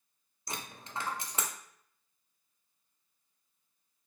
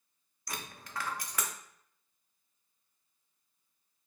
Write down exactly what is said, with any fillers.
(no speech)